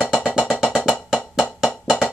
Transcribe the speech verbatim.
(no speech)